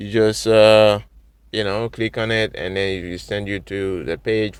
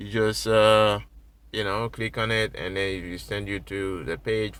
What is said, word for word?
you just uh, you know, click on it, and then you send you to the page